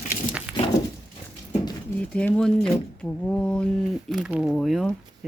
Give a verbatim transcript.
이 대문 옆 부분이고요.